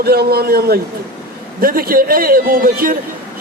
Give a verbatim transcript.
Allah'ın yanına gittim. Dedi ki ey Ebu Bekir